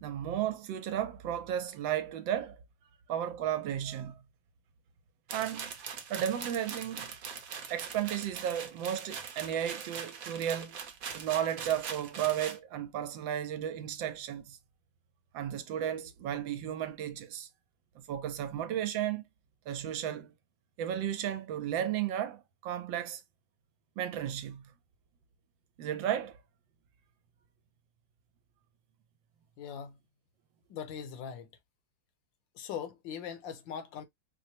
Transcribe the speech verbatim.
the more future of progress lie to that power collaboration. And the democratizing expertise is the most N A I tutorial knowledge of uh, private and personalized instructions and the students will be human teachers. The focus of motivation, the social evolution to learning a complex mentorship. Is it right? Yeah, that is right. So even a smart com-